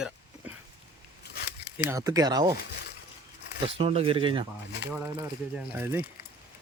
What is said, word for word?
ഇതിനകത്ത് കയറാവോ? പ്രശ്നമുണ്ടോ കയറി കഴിഞ്ഞാൽ? അതായത്